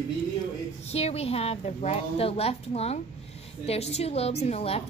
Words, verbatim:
Here we have the right, the left lung. There's two lobes in the left